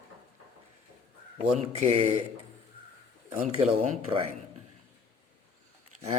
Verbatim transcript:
one K one kilo ohm prime.